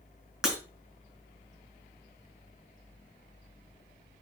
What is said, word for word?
(no speech)